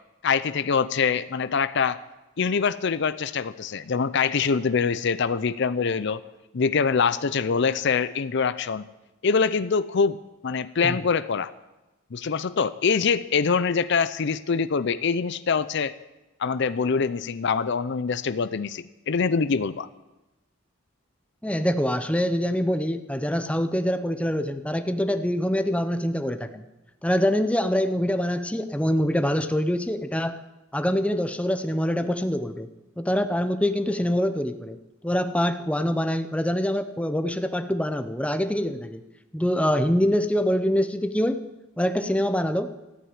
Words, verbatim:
কাইতি থেকে হচ্ছে মানে তার একটা ইউনিভার্স তৈরি করার চেষ্টা করতেছে। যেমন কাইতি শুরুতে বের হয়েছে, তারপর বিক্রম বের হইলো, বিক্রমের লাস্ট হচ্ছে রোলেক্স এর ইন্ট্রোডাকশন। এগুলো কিন্তু খুব মানে প্ল্যান করে করা, বুঝতে পারছো তো? এই যে এই ধরনের যে একটা সিরিজ তৈরি করবে, এই জিনিসটা হচ্ছে আমাদের বলিউডে মিসিং বা আমাদের অন্য ইন্ডাস্ট্রি গুলোতে মিসিং। এটা নিয়ে তুমি কি বলবা? হ্যাঁ দেখো, আসলে যদি আমি বলি, আহ, যারা সাউথে যারা পরিচালক রয়েছেন তারা কিন্তু একটা দীর্ঘমেয়াদী ভাবনা চিন্তা করে থাকেন। তারা জানেন যে আমরা এই মুভিটা বানাচ্ছি এবং এই মুভিটা ভালো স্টোরি রয়েছে, এটা আগামী দিনে দর্শকরা সিনেমা হলে এটা পছন্দ করবে। তো তারা তার মতোই কিন্তু সিনেমাগুলো তৈরি করে। তো ওরা পার্ট ওয়ানও বানায়, ওরা জানে যে আমরা প- ভবিষ্যতে পার্ট টু বানাবো, ওরা আগে থেকে জেনে থাকে। কিন্তু আহ, হিন্দি ইন্ডাস্ট্রি বা বলিউড ইন্ডাস্ট্রিতে কি হয়, ওরা একটা সিনেমা বানালো,